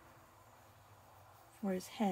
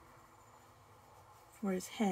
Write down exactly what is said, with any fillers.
for his head.